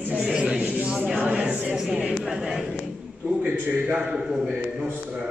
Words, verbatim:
Tu che ci hai dato come nostra